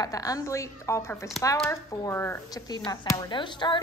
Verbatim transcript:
Got the unbleached all-purpose flour for to feed my sourdough starter.